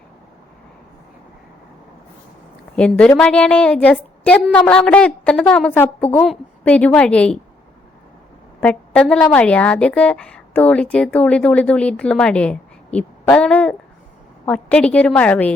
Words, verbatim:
എന്തൊരു മഴയാണ്. ജസ്റ്റ് നമ്മളങ്ങടെ എത്തേണ്ട താമസം അപ്പുകും പെരുമഴയായി. പെട്ടെന്നുള്ള മഴ. ആദ്യമൊക്കെ തുളിച്ച് തുളി തുളി തുളിയിട്ടുള്ള മഴയാണ്. ഇപ്പം അങ്ങോട്ട് ഒറ്റയടിക്കൊരു മഴ പെയ്യും.